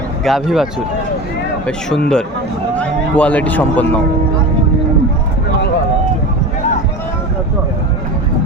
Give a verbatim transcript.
গাভী বাছুর বেশ সুন্দর কোয়ালিটি সম্পন্ন।